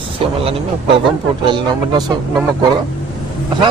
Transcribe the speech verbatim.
Se llama el anime, perdón por el nombre, no, so, no me acuerdo. Ajá.